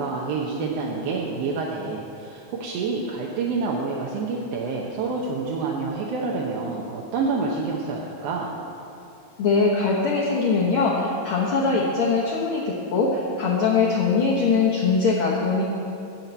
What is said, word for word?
강하게 유지된다는 게 이해가 돼. 혹시 갈등이나 오해가 생길 때 서로 존중하며 해결하려면 어떤 점을 신경 써야 할까? 네, 갈등이 생기면요, 당사자 입장을 충분히 듣고 감정을 정리해주는 중재가 도움이